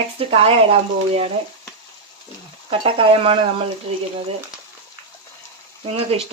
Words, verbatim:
Next കായ ഇടാൻ പോവുകയാണ്. കട്ടക്കായമാണ് നമ്മൾ ഇട്ടിരിക്കുന്നത്. നിങ്ങൾക്ക് ഇഷ്ടം